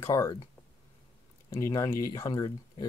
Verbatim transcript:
card, and the ninety-eight hundred